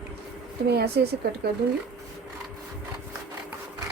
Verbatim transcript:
तो मैं यहाँ से ऐसे कट कर दूँगी।